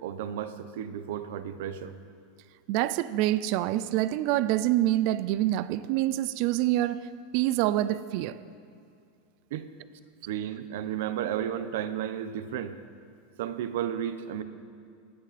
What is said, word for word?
of the must succeed before thirty pressure. That's a brave choice. Letting go doesn't mean that giving up, it means it's choosing your peace over the fear. It's freeing, and remember, everyone timeline is different. Some people reach